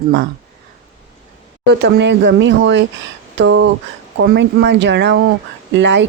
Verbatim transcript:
માં તો તમને ગમી હોય તો કોમેન્ટમાં જણાવો, લાઈક